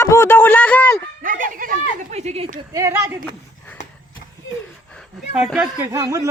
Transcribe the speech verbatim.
दगड लागल पैसे घ्यायचं